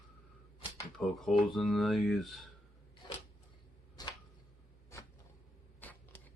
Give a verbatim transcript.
You poke holes in these.